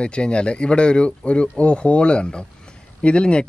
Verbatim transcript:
വെച്ച് കഴിഞ്ഞാൽ ഇവിടെ ഒരു ഒരു ഹോള് കണ്ടോ, ഇതിൽ ഞെക്കി